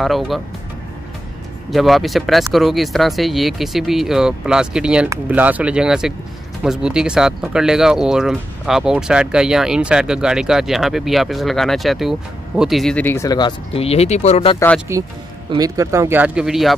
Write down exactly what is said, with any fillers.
आ रहा होगा। जब आप इसे प्रेस करोगे इस तरह से, ये किसी भी प्लास्टिक या गिलास वाली जगह से मजबूती के साथ पकड़ लेगा और आप आउटसाइड का या इनसाइड का गाड़ी का जहाँ पे भी आप इसे लगाना चाहते हो बहुत ईजी तरीके से लगा सकते हो। यही थी प्रोडक्ट आज की। उम्मीद करता हूँ कि आज की वीडियो आप